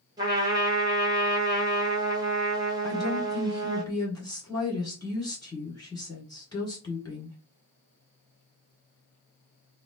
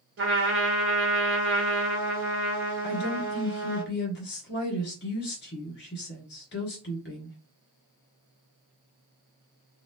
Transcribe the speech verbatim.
"I don't think he would be of the slightest use to you," she said, still stooping.